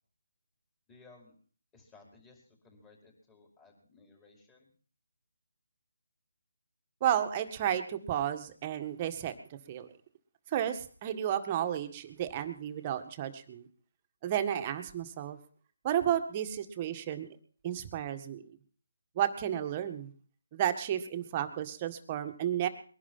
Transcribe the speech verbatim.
Do you have strategies to convert it to admiration? Well, I try to pause and dissect the feeling. First, I do acknowledge the envy without judgment. Then I ask myself, what about this situation inspires me? What can I learn? That shift in focus transforms a neck